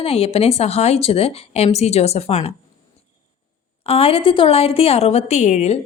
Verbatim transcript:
അയ്യപ്പനെ സഹായിച്ചത് M C ജോസഫാണ്. ആയിരത്തി തൊള്ളായിരത്തി അറുപത്തി ഏഴിൽ